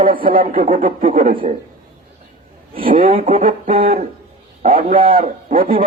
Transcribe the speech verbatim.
সাল্লামকে কটূক্তি করেছে, সেই কটূক্তির আপনার প্রতিবাদ